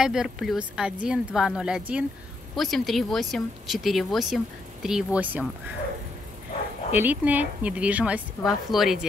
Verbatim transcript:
Вайбер плюс один два ноль один восемь три восемь четыре восемь три восемь. Элитная недвижимость во Флориде.